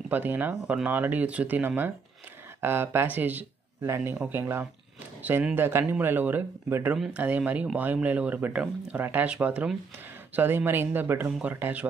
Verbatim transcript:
பார்த்திங்கன்னா ஒரு நாலு அடி சுற்றி நம்ம பேசேஜ் லேண்டிங் ஓகேங்களா. ஸோ இந்த கன்னிமூலையில் ஒரு பெட்ரூம், அதே மாதிரி வாயுமலையில் ஒரு பெட்ரூம், ஒரு அட்டாச் பாத்ரூம். ஸோ அதே மாதிரி இந்த பெட்ரூமுக்கு ஒரு அட்டாச்